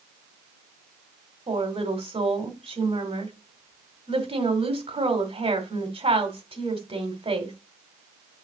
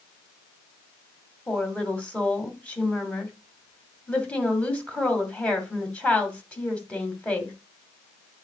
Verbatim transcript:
"Poor little soul," she murmured, lifting a loose curl of hair from the child's tear stained face.